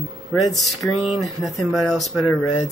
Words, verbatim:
Red screen, nothing but else but a red